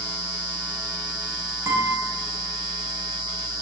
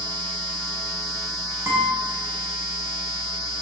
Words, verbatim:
(no speech)